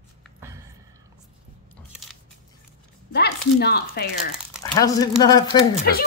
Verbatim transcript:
That's not fair. How's it not fair? Because you